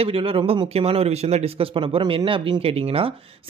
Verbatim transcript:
வீடியோவில் ரொம்ப முக்கியமான ஒரு விஷயம் தான் டிஸ்கஸ் பண்ண போகிறோம். என்ன அப்படின்னு கேட்டிங்கன்னா,